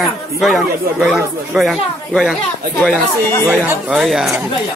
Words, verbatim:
Goyang, goyang, goyang, goyang, goyang, goyang, goyang.